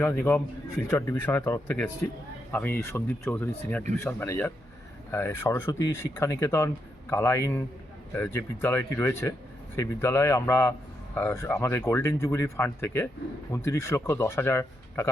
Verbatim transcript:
নিগম শিলচর ডিভিশনের তরফ থেকে এসেছি। আমি Sandeep Chowdhury, senior division manager. Saraswati শিক্ষানিকেতন Kalain যে বিদ্যালয়টি রয়েছে সেই বিদ্যালয়ে আমরা আমাদের গোল্ডেন জুবিলি ফান্ড থেকে উনত্রিশ লক্ষ দশ হাজার টাকা